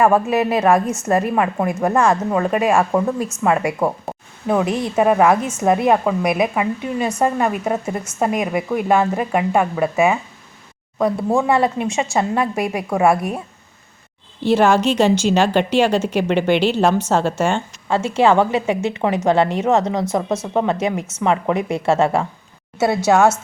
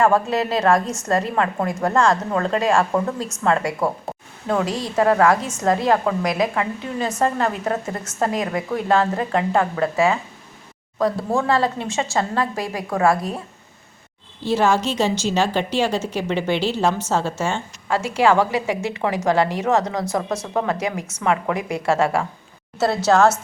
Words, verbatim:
ಆವಾಗಲೇ ರಾಗಿ ಸ್ಲರಿ ಮಾಡ್ಕೊಂಡಿದ್ವಲ್ಲ ಅದನ್ನ ಒಳಗಡೆ ಹಾಕ್ಕೊಂಡು ಮಿಕ್ಸ್ ಮಾಡಬೇಕು. ನೋಡಿ ಈ ಥರ ರಾಗಿ ಸ್ಲರಿ ಹಾಕೊಂಡ್ಮೇಲೆ ಕಂಟಿನ್ಯೂಸ್ ಆಗಿ ನಾವು ಈ ಥರ ತಿರುಗಿಸ್ತಾನೆ ಇರಬೇಕು, ಇಲ್ಲಾಂದರೆ ಗಂಟಾಗ್ಬಿಡುತ್ತೆ. ಒಂದು ಮೂರು ನಾಲ್ಕು ನಿಮಿಷ ಚೆನ್ನಾಗಿ ಬೇಯಬೇಕು ರಾಗಿ. ಈ ರಾಗಿ ಗಂಜಿನ ಗಟ್ಟಿಯಾಗೋದಕ್ಕೆ ಬಿಡಬೇಡಿ, ಲಂಪ್ಸ್ ಆಗುತ್ತೆ. ಅದಕ್ಕೆ ಆವಾಗಲೇ ತೆಗೆದಿಟ್ಕೊಂಡಿದ್ವಲ್ಲ ನೀರು, ಅದನ್ನೊಂದು ಸ್ವಲ್ಪ ಸ್ವಲ್ಪ ಮಧ್ಯ ಮಿಕ್ಸ್ ಮಾಡ್ಕೊಳ್ಳಿ ಬೇಕಾದಾಗ. ಈ ಥರ ಜಾಸ್ತಿ